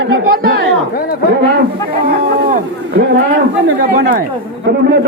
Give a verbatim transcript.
Kena, kena, kena, kena, kena, kena, kena, kena,